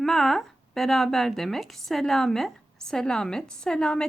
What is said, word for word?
Ma beraber demek. Selame, selamet, selamet